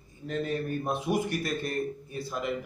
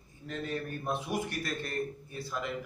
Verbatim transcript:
इन्होंने भी महसूस किए कि ये सारा